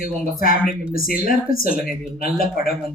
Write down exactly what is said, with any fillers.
உங்க family members எல்லாருக்கும் சொல்லுங்க, இது ஒரு நல்ல படம் வந்து